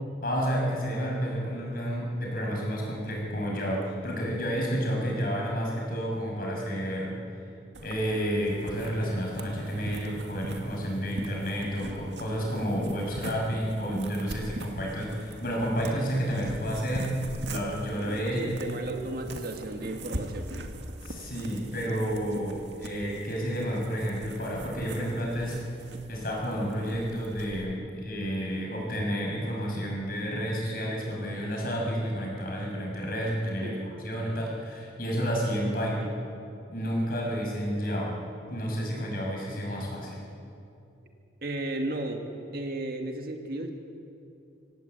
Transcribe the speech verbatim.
Ah, o sea, que se dejan de un lenguaje de programación más complejo como Java. Porque yo había escuchado que Java era más que todo como para hacer eh, cosas relacionadas con H T M L o coger información de internet o co- cosas como web scraping o yo no sé si con Python. Bueno, con Python sé que también se puede hacer. Claro, yo lo Sí, el he. tema de la automatización de información. Sí, pero eh, ¿qué sería mejor, por ejemplo, para? Porque yo, por ejemplo, antes estaba con un proyecto de eh, obtener información de redes sociales por medio de las A P Is, me conectaba a diferentes redes, obtener información y tal, y eso lo hacía en Python. Nunca lo hice en Java. No sé si con Java hubiese sido más fácil. Eh, no, eh, en ese sentido